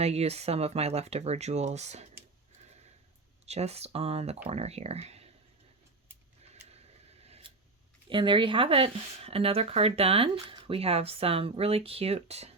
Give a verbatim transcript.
I use some of my leftover jewels just on the corner here. And there you have it, another card done. We have some really cute